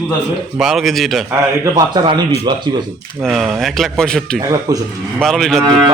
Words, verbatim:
বারো কেজি এটা, হ্যাঁ এটা বাচ্চা রানী বিট বাচ্চি গেছে এক লাখ পঁয়ষট্টি এক লাখ পঁয়ষট্টি বারো লিটার দুধ।